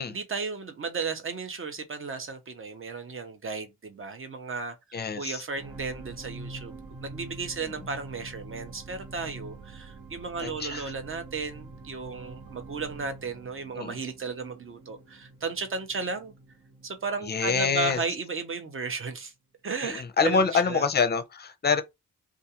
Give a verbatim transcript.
Hmm. 'Di tayo madalas I mean sure si Panlasang Pinoy meron 'yang guide 'di ba, yung mga Kuya Yes. Fern din dun sa YouTube, nagbibigay sila ng parang measurements. Pero tayo, yung mga lolo, Tantsa. lola natin, yung magulang natin 'no, yung mga Mm. mahilig talagang magluto, tantsa-tantsa lang. So parang kada bahay Yes. iba-iba yung version, Mm. Alam mo gano'n alam mo siya. kasi ano, nar